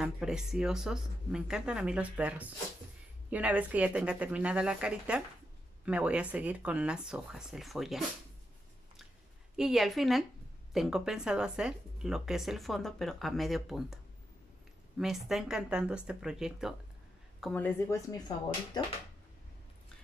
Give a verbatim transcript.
Tan preciosos, me encantan a mí los perros. Y una vez que ya tenga terminada la carita, me voy a seguir con las hojas, el follaje. Y ya al final tengo pensado hacer lo que es el fondo, pero a medio punto. Me está encantando este proyecto. Como les digo, es mi favorito.